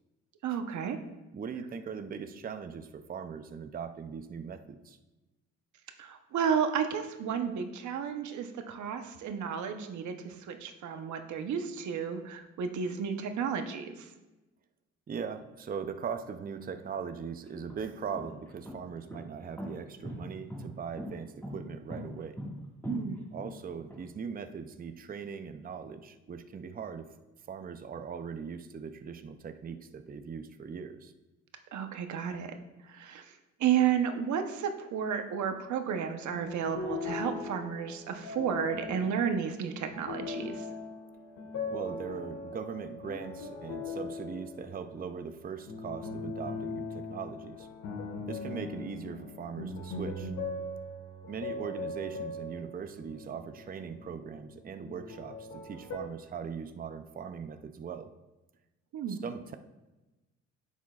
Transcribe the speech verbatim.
Oh, okay. What do you think are the biggest challenges for farmers in adopting these new methods? Well, I guess one big challenge is the cost and knowledge needed to switch from what they're used to with these new technologies. Yeah, so the cost of new technologies is a big problem because farmers might not have the extra money to buy advanced equipment right away. Hmm. Also, these new methods need training and knowledge, which can be hard if farmers are already used to the traditional techniques that they've used for years. Okay, got it. And what support or programs are available to help farmers afford and learn these new technologies? Well, there are government grants and subsidies that help lower the first cost of adopting new technologies. This can make it easier for farmers to switch. Many organizations and universities offer training programs and workshops to teach farmers how to use modern farming methods well. Hmm. Some te-